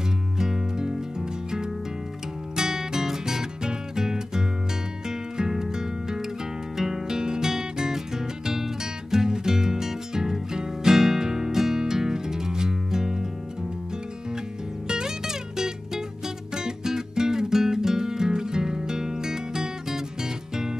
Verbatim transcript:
(no speech)